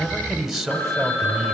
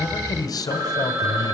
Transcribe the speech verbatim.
Whenever Eddie so felt the need